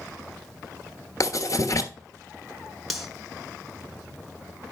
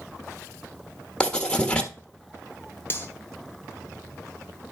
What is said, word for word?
(no speech)